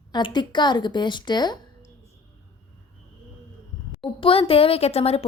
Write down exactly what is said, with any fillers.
திக்காக இருக்குது பேஸ்ட்டு. உப்பும் தேவைக்கேற்ற மாதிரி